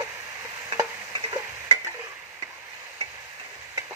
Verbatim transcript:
(no speech)